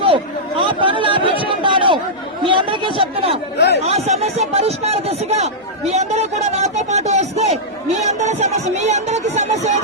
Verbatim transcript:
ఆ పనులు ఆపించుకుంటాను. మీ అందరికీ చెప్తున్నా, ఆ సమస్య పరిష్కార దిశగా మీ అందరూ కూడా నాతో పాటు వస్తే మీ అందరి సమస్య మీ అందరికి సమస్య